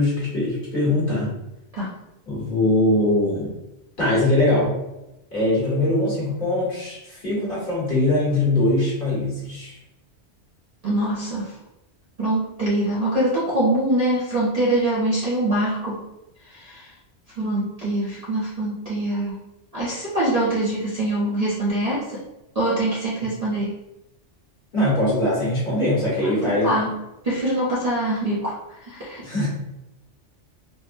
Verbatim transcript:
Deixa eu te te perguntar. Tá. Vou. Tá, isso aqui é legal. É, dica número um, cinco pontos. Fico na fronteira entre dois países. Nossa, fronteira. Uma coisa tão comum, né? Fronteira geralmente tem um barco. Fronteira, fico na fronteira. Aí você pode dar outra dica sem eu responder essa? Ou eu tenho que sempre responder? Não, eu posso dar sem responder, só que Ah, aí então vai. tá. Prefiro não passar mico.